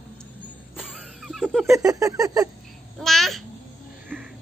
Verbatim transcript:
Nah.